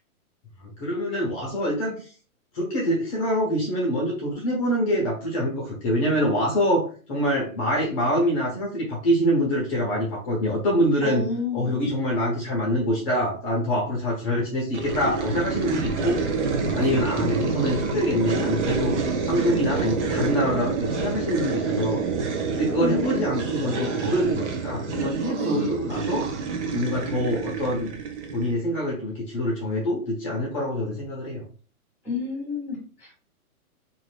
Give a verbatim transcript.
아 그러면은 와서 일단 그렇게 되 생각하고 계시면은 먼저 도전해 보는 게 나쁘지 않은 것 같아요. 왜냐하면 와서 정말 마이 마음이나 생각들이 바뀌시는 분들을 제가 많이 봤거든요. 어떤 분들은 '어 어. 여기 정말 나한테 잘 맞는 곳이다. 난 더 앞으로 잘 잘 지낼 수 있겠다.'라고 생각하시는 분도 있고 아니면 '아 여기서는 힘들겠네. 그래도 한국이나 아니면 다른 나라라도 시작하시는 분도 있어서 근데 그걸 해 보지 않고 먼저 모르는 거니까 한번 해 보고 나서 뭔가 더 어떤 본인의 생각을 좀 이렇게 진로를 정해도 늦지 않을 거라고 저는 생각을 해요. 음.